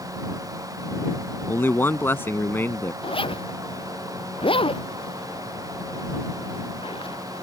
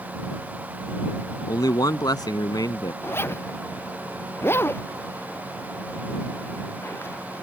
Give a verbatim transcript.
Only one blessing remained there.